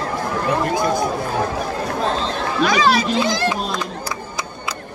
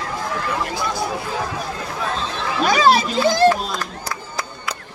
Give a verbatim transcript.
Number two, Dylan Swan.